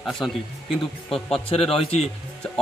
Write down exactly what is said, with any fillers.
आसती किंतु पछरे रही